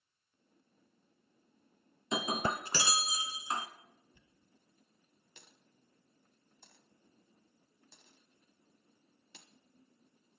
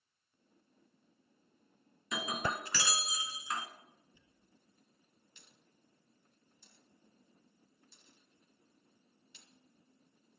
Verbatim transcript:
(no speech)